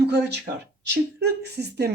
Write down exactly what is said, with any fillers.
yukarı çıkar. Çıkrık sistemi